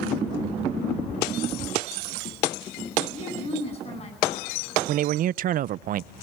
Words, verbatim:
When they were near turnover point,